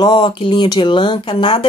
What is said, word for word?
bloco, linha de elanca, nada